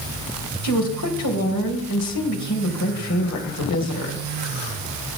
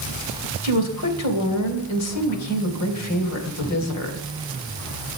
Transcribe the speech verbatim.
She was quick to learn and soon became a great favorite of the visitors.